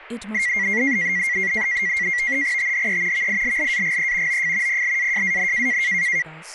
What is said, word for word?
It must by all means be adapted to the taste, age and professions of persons, and their connections with us.